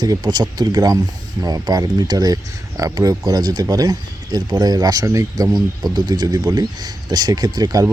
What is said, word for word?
থেকে পঁচাত্তর গ্রাম পার মিটারে প্রয়োগ করা যেতে পারে। এরপরে রাসায়নিক দমন পদ্ধতি যদি বলি, তা সেক্ষেত্রে কার্বন